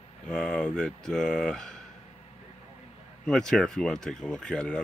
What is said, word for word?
uh, that uh, well, it's here if you want to take a look at it.